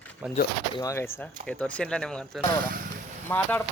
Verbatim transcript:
ಮಂಜು ಇವಾಗ ಸರ್ ಏ ತೋರಿಸಿಲ್ಲ ನಿಮ್ಗೆ ಅಂತ ಮಾತಾಡ